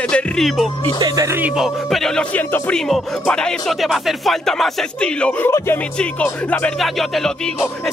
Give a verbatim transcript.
Te derribo y te derribo, pero lo siento, primo, para eso te va a hacer falta más estilo. Oye, mi chico, la verdad yo te lo digo.